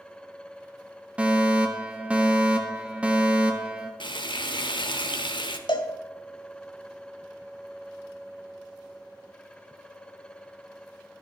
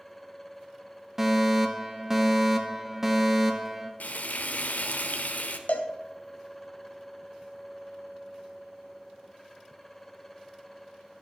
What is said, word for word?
(no speech)